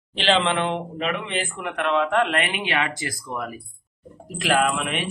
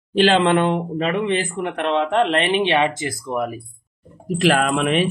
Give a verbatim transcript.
ఇలా మనం నడుము వేసుకున్న తర్వాత లైనింగ్ యాడ్ చేసుకోవాలి. ఇట్లా మనం ఏం